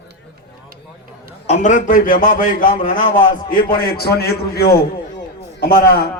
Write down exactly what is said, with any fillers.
અમૃતભાઈ ભેમાભાઈ ગામ રણાવાસ એ પણ એકસો ને એક રૂપિયો અમારા